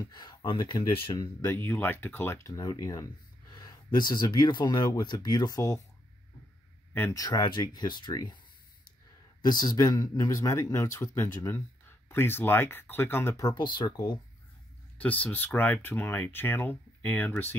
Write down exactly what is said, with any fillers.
on the condition that you like to collect a note in. This is a beautiful note with a beautiful and tragic history. This has been Numismatic Notes with Benjamin. Please like, click on the purple circle to subscribe to my channel and receive